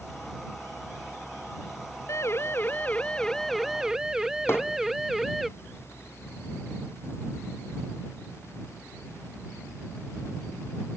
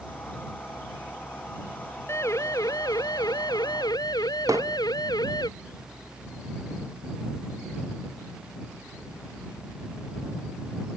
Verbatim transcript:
(no speech)